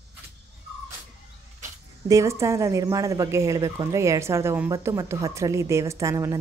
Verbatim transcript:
ದೇವಸ್ಥಾನದ ನಿರ್ಮಾಣದ ಬಗ್ಗೆ ಹೇಳಬೇಕು ಅಂದರೆ ಎರಡು ಸಾವಿರದ ಒಂಬತ್ತು ಮತ್ತು ಹತ್ತರಲ್ಲಿ ಈ ದೇವಸ್ಥಾನವನ್ನು